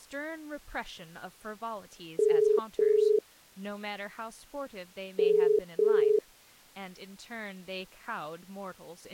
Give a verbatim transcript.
stern repression of frivolities as haunters, no matter how sportive they may have been in life, and in turn they cowed mortals